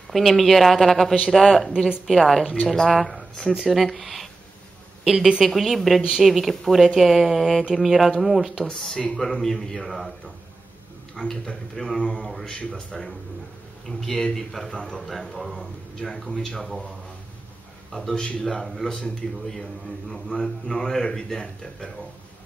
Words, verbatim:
Quindi è migliorata la capacità di respirare, di cioè respirare. La funzione, il disequilibrio dicevi che pure ti è, ti è migliorato molto? Sì, quello mi è migliorato, anche perché prima non riuscivo a stare in, in piedi per tanto tempo, già cominciavo a, ad oscillare, me lo sentivo io, non, non, non era evidente però.